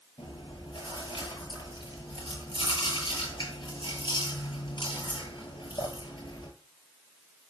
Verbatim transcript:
(no speech)